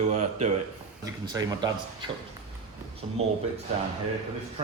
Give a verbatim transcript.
to uh, do it. As you can see, my dad's chucked some more bits down here for this